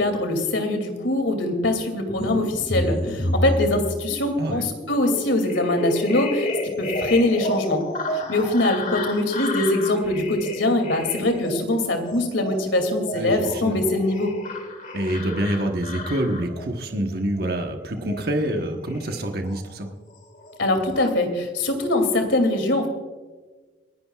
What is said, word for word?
perdre le sérieux du cours ou de ne pas suivre le programme officiel. En fait, les institutions Ah ouais. pensent eux aussi aux examens nationaux, ce qui peut freiner les changements. Mais au final, quand on utilise des exemples du quotidien, et bah, c'est vrai que souvent ça booste la motivation des Ouais, élèves sans baisser le effectivement. niveau. Et il doit bien y avoir des écoles où les cours sont devenus, voilà, plus concrets, heu, comment ça s'organise tout ça? Alors tout à fait, surtout dans certaines régions,